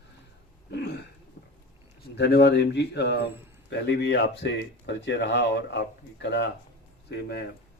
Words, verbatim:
धन्यवाद हेम जी। पहले भी आपसे परिचय रहा और आपकी कला से मैं